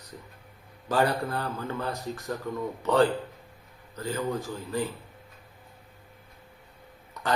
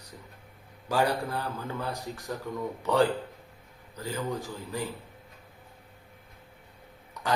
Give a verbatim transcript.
છે. બાળકના મનમાં શિક્ષકનો ભય રહેવો જોઈએ નહીં.